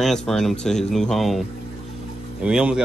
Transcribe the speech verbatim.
transferring him to his new home. And we almost got